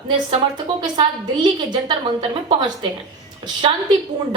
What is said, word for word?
अपने समर्थकों के साथ दिल्ली के जंतर मंतर में पहुंचते हैं, शांतिपूर्ण